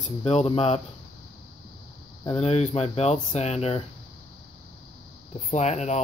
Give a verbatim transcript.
and build them up, and then I use my belt sander to flatten it all